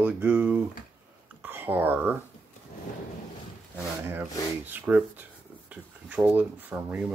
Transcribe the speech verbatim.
Telugu car, and I have a script to control it from remote.